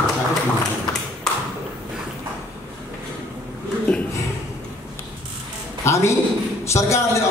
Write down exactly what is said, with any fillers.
हामी सरकारले